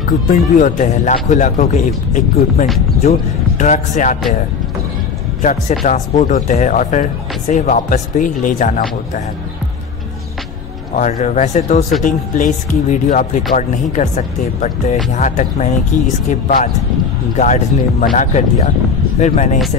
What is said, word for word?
Equipment भी होते हैं, लाखों लाखों के इक्विपमेंट जो ट्रक से आते हैं, ट्रक से ट्रांसपोर्ट होते हैं और फिर इसे वापस भी ले जाना होता है। और वैसे तो शूटिंग प्लेस की वीडियो आप रिकॉर्ड नहीं कर सकते, बट यहाँ तक मैंने की, इसके बाद गार्ड ने मना कर दिया, फिर मैंने इसे